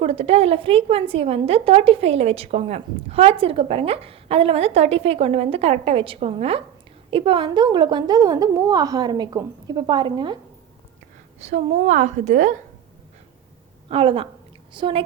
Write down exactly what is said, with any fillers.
கொடுத்துட்டு அதில் ஃப்ரீக்வன்சி வந்து தேர்ட்டி ஃபைவ்ல வச்சுக்கோங்க. ஹர்ட்ஸ் இருக்குது பாருங்கள், அதில் வந்து தேர்ட்டி ஃபைவ் கொண்டு வந்து கரெக்டாக வச்சுக்கோங்க. இப்போ வந்து உங்களுக்கு வந்து அது வந்து மூவ் ஆக ஆரம்பிக்கும். இப்போ பாருங்கள், ஸோ மூவ் ஆகுது, அவ்வளோதான். So next